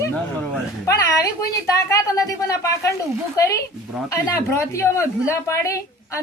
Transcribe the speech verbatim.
પણ આવી કોઈની તાકાત નથી, પણ આ પાખંડ ઉભું કરી અને આ ભ્રતિઓમાં ભૂલા પાડી